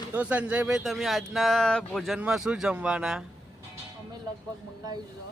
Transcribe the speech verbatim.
તો સંજયભાઈ તમે આજના ભોજનમાં શું જમવાના? અમે લગભગ મંગાવી